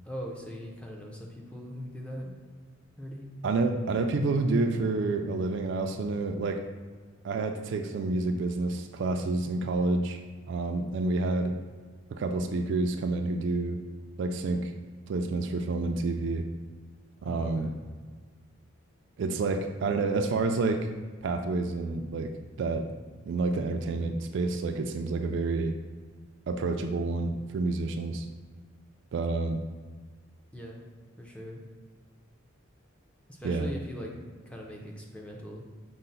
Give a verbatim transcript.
Oh, so you kind of know some people who do that already? I know I know people who do it for a living, and I also know like I had to take some music business classes in college, um, and we had a couple speakers come in who do like sync placements for film and T V. Oh, okay. Um, it's like I don't know, as far as like pathways and like that in like the entertainment space, like it seems like a very approachable one for musicians. But um, Yeah, for sure. yeah, Especially if you like kind of make experimental